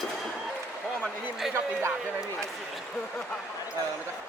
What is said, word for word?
เพราะว่ามันไอ้นี่มันไม่ชอบตีดาบใช่ไหมพี่เออมันจะ